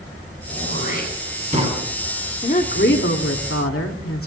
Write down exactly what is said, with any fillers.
Do not grieve over it, Father, answered